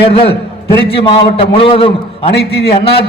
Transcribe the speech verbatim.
தேர்தல் திருச்சி மாவட்டம் முழுவதும் அனைத்து இந்திய அண்ணா